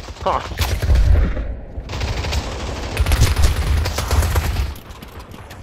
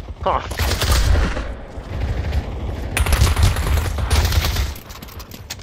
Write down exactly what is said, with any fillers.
Huh.